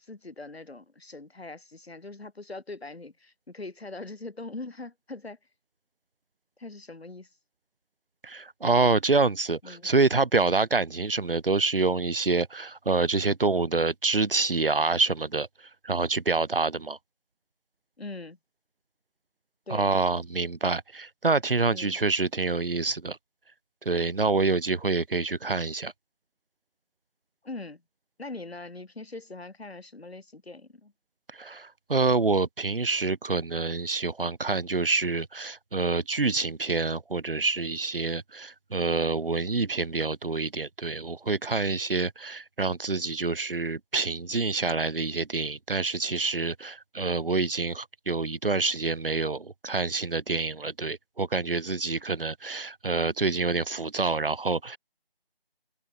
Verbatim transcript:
自己的那种神态啊习性啊，就是他不需要对白，你你可以猜到这些动物它它在它是什么意思。哦，这样子，嗯所以他表达感情什么的都是用一些呃这些动物的肢体啊什么的，然后去表达的吗？嗯，对，啊，明白。那听上去嗯确实挺有意思的。对，那我有机会也可以去看一下。嗯，那你呢？你平时喜欢看什么类型电影呢？呃，我平时可能喜欢看就是呃剧情片或者是一些呃文艺片比较多一点。对，我会看一些让自己就是平静下来的一些电影，但是其实呃我已经有一段时间没有看新的电影了。对，我感觉自己可能呃最近有点浮躁，然后